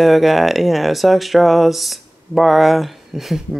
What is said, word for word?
So I got, you know, sock straws, Bara,